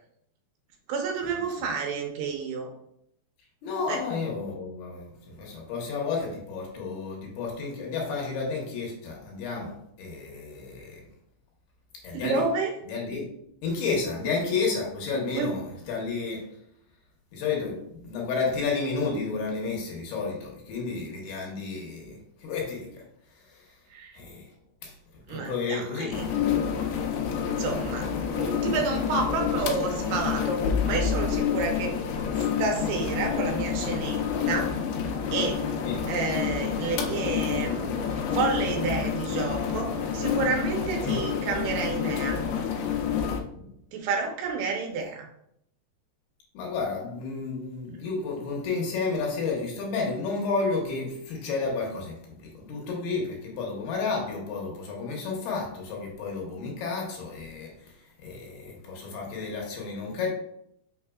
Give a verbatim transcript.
Cosa dovevo fare anche io? No, no, Eh, io adesso la prossima volta ti porto, ti porto in chiesa, andiamo a fare una girata in chiesa, andiamo e, e andiamo lì, dove? andiamo lì. In chiesa, andiamo in chiesa, così almeno stiamo lì, di solito una quarantina di minuti durano le messe, di solito, e quindi vediamo di... che vuoi che ti dica? Eh, Ma poi andiamo così. lì. Insomma, ti vedo un po' proprio sfavato, ma io sono sicura che stasera con la mia cenetta e Sì. eh, le mie folle idee di gioco sicuramente ti cambierai idea. Ti farò cambiare idea. Ma guarda, mm, io con, con te insieme la sera ci sto bene, non voglio che succeda qualcosa in pubblico. Tutto qui perché poi dopo mi arrabbio, poi dopo so come sono fatto, so che poi dopo mi incazzo e, e posso fare anche delle azioni non carine.